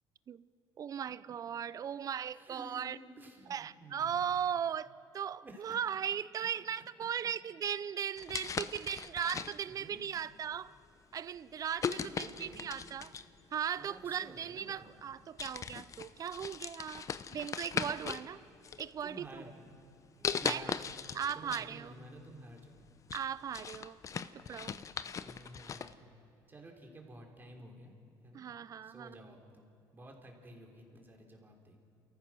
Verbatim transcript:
Oh my God, oh my God. अ, ओह! तो भाई तो मैं तो बोल रही थी दिन, दिन, दिन क्योंकि दिन रात तो दिन में भी नहीं आता। आई मीन रात में तो दिन भी नहीं आता। हाँ, तो पूरा दिन ही मैं हाँ, तो क्या हो गया? तो क्या हो गया? दिन तो एक वर्ड हुआ ना? एक वर्ड तुम ही तो। हारे। मैं आप तुम हारे हारे हो, मान लो तुम हार जाओ। आप हारे हो। चुप रहो। चलो ठीक है, बहुत टाइम हो गया है ना। हाँ, हाँ, सो हाँ। जाओ अब तो, बहुत थक गई होगी इतने सारे जवाब दे।